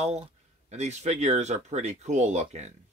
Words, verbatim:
And these figures are pretty cool looking.